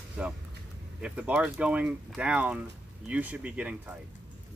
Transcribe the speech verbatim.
So if the bar is going down, you should be getting tight.